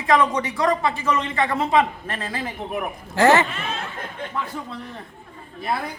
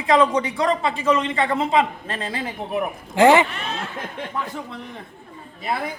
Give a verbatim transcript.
Kalau gue digorok pakai golong ini kagak mempan. Nenek-nenek gue gorok. Eh? Masuk maksudnya. Nyari